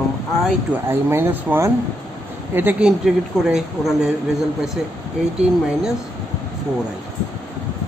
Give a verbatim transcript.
i to i minus one এটাকে integrate করে ওরা রেজাল্ট পাইছে eighteen minus four i